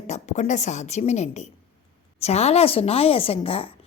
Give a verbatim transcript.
తప్పకుండా సాధ్యమేనండి. చాలా సునాయాసంగా